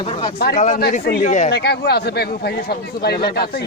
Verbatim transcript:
বাড়ি কোন দিকে লেখাগু আছে বেগু ভাই সব কিছু বাড়ি লেখা আছে